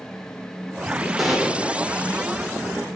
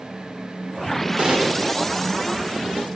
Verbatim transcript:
(no speech)